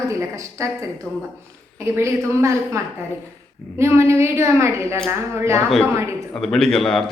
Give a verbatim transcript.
ಹೌದಿಲ್ಲ, ಕಷ್ಟ ಆಗ್ತದೆ ತುಂಬ. ಹಾಗೆ ಬೆಳಿಗ್ಗೆ ತುಂಬ ಹೆಲ್ಪ್ ಮಾಡ್ತಾರೆ. ನೀವು ಮೊನ್ನೆ ವಿಡಿಯೋ ಮಾಡಲಿಲ್ಲ ಅಲ್ಲ, ಒಳ್ಳೆ ಆಪ ಮಾಡಿದ್ರು.